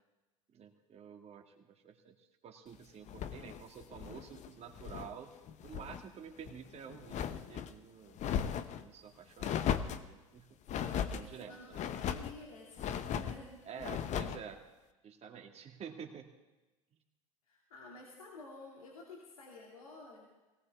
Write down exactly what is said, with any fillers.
né, eu gosto, gosto bastante. Tipo, açúcar, assim, eu cortei, né, consulto almoço natural. O máximo que eu me permito é um vinho, porque eu não sou apaixonado, né? Direto. É, pois é, justamente. Ah, mas tá bom. Eu vou ter que sair agora,